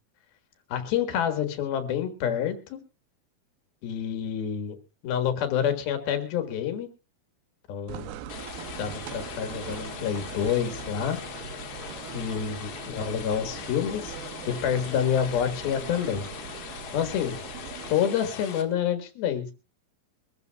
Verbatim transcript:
Aqui em casa tinha uma bem perto e na locadora tinha até videogame, então dava pra ficar jogando Play dois lá e alugar uns filmes. E perto da minha avó tinha também. Então, assim, toda semana era de lei.